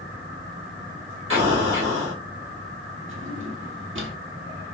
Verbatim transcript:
(no speech)